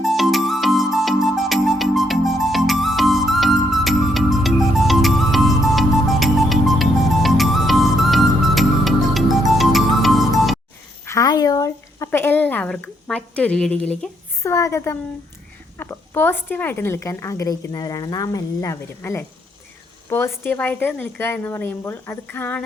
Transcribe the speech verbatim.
Hi all, അപ്പോൾ എല്ലാവർക്കും മറ്റൊരു വീഡിയോയിലേക്ക് സ്വാഗതം. അപ്പോൾ പോസിറ്റീവായിട്ട് നിൽക്കാൻ ആഗ്രഹിക്കുന്നവരാണ് നാം എല്ലാവരും അല്ലേ. പോസിറ്റീവായിട്ട് നിൽക്കുക എന്ന് പറയുമ്പോൾ അത് കാണാൻ